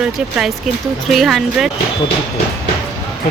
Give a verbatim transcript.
রয়েছে প্রাইস কিন্তু three hundred